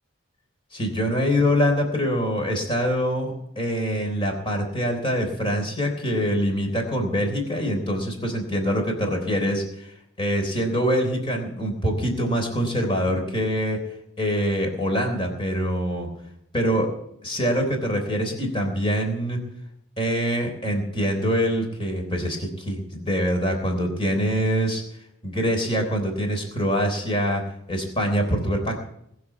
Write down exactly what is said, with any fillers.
Sí, yo no he ido a Holanda, pero he estado en la parte alta de Francia que limita con Bélgica y entonces pues entiendo a lo que te refieres, eh, siendo Bélgica un poquito más conservador que eh, Holanda, pero, pero sé a lo que te refieres y también eh, entiendo el que pues es que aquí, de verdad cuando tienes Grecia, cuando tienes Croacia, España, Portugal,